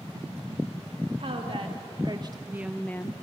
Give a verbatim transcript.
How then, urged the young man.